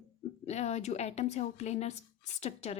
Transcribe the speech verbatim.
जो एटम्स है वो प्लेनर स्ट्रक्चर